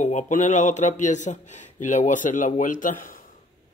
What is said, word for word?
Voy a poner la otra pieza y le voy a hacer la vuelta.